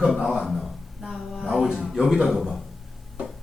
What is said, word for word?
그럼 나와 안 나와? 나와. 나오지. 여기다 넣어봐.